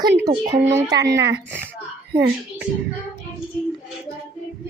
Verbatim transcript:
ขึ้นตกของน้องจันนะ